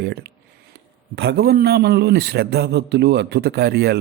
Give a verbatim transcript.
భగవన్నామంలోని శ్రద్ధాభక్తులు అద్భుత కార్యాలు